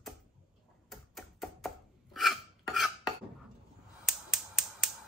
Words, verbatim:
(no speech)